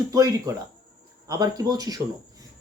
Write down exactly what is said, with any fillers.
তৈরি করা। আবার কি বলছি শোনো,